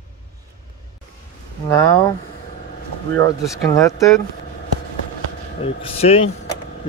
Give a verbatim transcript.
Now we are disconnected. As you can see,